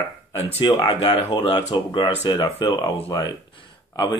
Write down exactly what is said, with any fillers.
until I got a hold of October Garden Set, I felt I was like, I